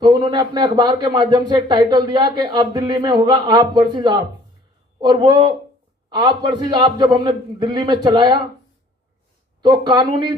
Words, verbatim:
तो उन्होंने अपने अखबार के माध्यम से एक टाइटल दिया कि अब दिल्ली में होगा आप वर्सेस आप। और वो आप वर्सेस आप जब हमने दिल्ली में चलाया तो कानूनी